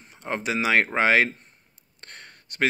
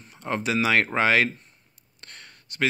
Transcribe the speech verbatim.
of the night ride. So